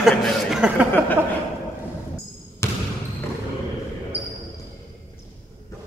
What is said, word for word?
nemmeno io.